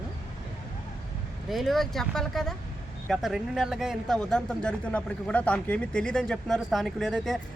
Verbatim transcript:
రైల్వేకి చెప్పాలి కదా. గత రెండు నెలలుగా ఇంత ఉదంతం జరుగుతున్నప్పటికీ కూడా తమకేమీ తెలియదని చెప్తున్నారు స్థానికులు. ఏదైతే